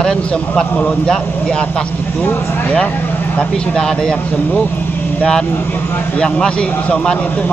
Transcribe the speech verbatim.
Kemarin sempat melonjak di atas itu ya, tapi sudah ada yang sembuh dan yang masih isoman itu